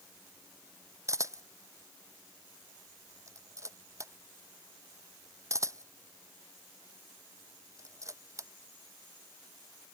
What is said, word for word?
(no speech)